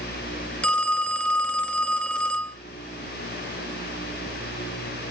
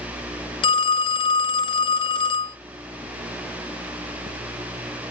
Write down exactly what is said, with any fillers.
(no speech)